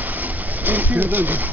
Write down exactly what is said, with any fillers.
Thank you.